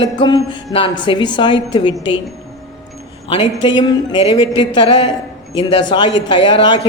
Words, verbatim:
க்கும் நான் செவிசாய்த்து விட்டேன். அனைத்தையும் நிறைவேற்றித்தர இந்த சாயி தயாராகி